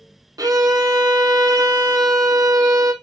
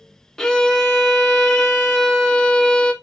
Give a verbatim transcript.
(no speech)